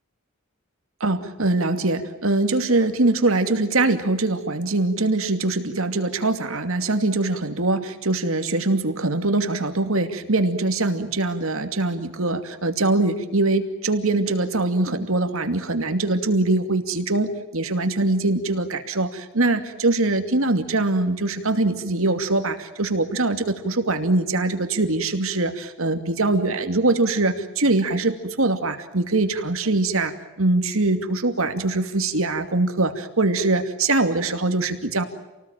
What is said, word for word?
哦，嗯，了解。嗯，就是听得出来，就是家里头这个环境真的是就是比较这个嘈杂啊，那相信就是很多就是学生族可能多多少少都会面临着像你这样的这样一个，呃，焦虑。因为周边的这个噪音很多的话，你很难这个注意力会集中，也是完全理解你这个感受。那就是听到你这样就是刚才你自己也有说吧，就是我不知道这个图书馆离你家这个距离是不是，呃，比较远，如果就是距离还是不错的话，你可以尝试一下，嗯，去图书馆就是复习啊，功课，或者是下午的时候就是比较